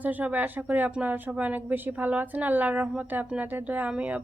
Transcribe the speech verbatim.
সবাই আশা করি আপনারা সবাই অনেক বেশি ভালো আছেন। আল্লাহর রহমতে আপনাদের দয়া আমি